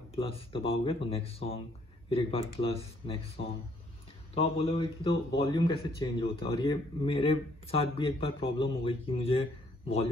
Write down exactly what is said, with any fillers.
Plus दबाओगे तो next song, फिर एक बार प्लस नेक्स्ट सॉन्ग। तो आप बोलोगे कि तो वॉल्यूम कैसे चेंज होता है, और ये मेरे साथ भी एक बार प्रॉब्लम हो गई कि मुझे वॉल्यूम